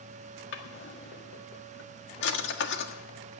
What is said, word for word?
(no speech)